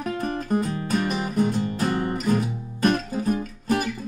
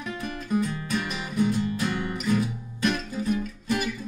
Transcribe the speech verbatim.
(no speech)